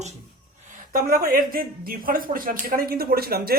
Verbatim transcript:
তার মানে দেখো এর যে ডিফারেন্স পড়েছিলাম সেখানে কিন্তু পড়েছিলাম যে